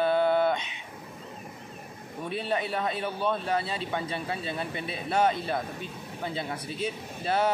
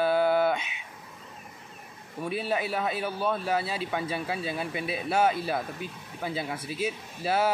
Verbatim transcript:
uh, kemudian la ilaha illallah, la nya dipanjangkan, jangan pendek la ilah, tapi dipanjangkan sedikit. La